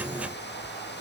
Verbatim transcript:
(no speech)